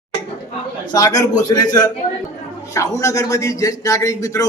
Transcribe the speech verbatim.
सागर भोसलेचं शाहूनगर मधील ज्येष्ठ नागरिक मित्र